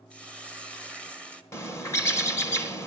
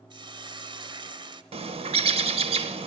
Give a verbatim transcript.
(no speech)